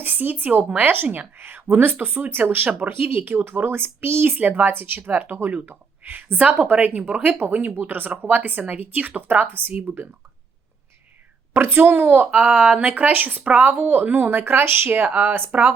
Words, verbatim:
Всі ці обмеження, вони стосуються лише боргів, які утворились після двадцять четвертого лютого. За попередні борги повинні будуть розрахуватися навіть ті, хто втратив свій будинок. При цьому а, найкращу справу, ну, найкраще а, справу